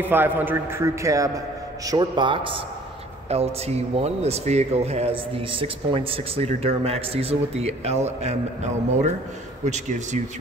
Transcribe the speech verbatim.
five hundred crew cab short box L T one. This vehicle has the six point six liter Duramax diesel with the L M L motor, which gives you